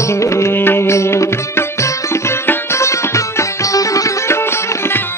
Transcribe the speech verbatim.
खेल।